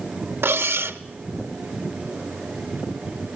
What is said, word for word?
(no speech)